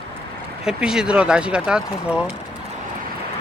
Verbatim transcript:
햇빛이 들어 날씨가 따뜻해서